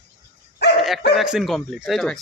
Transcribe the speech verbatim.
একটা vaccine complete, তাই তো?